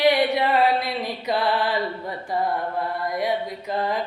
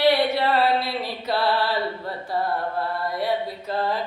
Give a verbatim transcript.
जान निकाल बतावा अब का